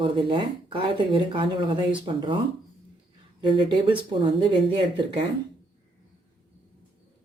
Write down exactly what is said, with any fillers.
போகிறதில்ல, காரத்துக்கு வெறும் காஞ்ச மிளகா தான் யூஸ் பண்ணுறோம். ரெண்டு டேபிள் ஸ்பூன் வந்து வெந்தயம் எடுத்திருக்கேன்.